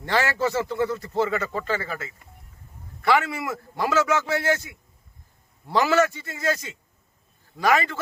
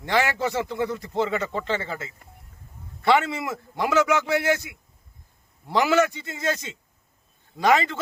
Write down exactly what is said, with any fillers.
న్యాయం కోసం తుంగతుర్తి పోరుగడ్డ కొట్టని గడ్డ ఇది. కానీ మేము మమ్మల్ని బ్లాక్మెయిల్ చేసి మమ్మల్ని చీటింగ్ చేసి నా ఇంటి